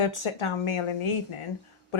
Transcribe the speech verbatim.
They'd sit down meal in the evening, but